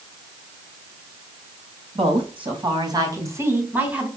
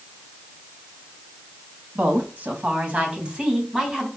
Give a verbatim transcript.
Both, so far as I can see, might have